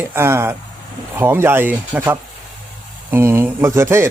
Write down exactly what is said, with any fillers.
อ่าหอมใหญ่นะครับอืมมะเขือเทศ